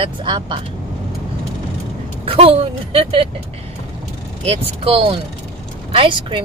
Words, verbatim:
That's apa? Cone. It's cone. Ice cream